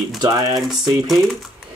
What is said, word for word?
Diag C P.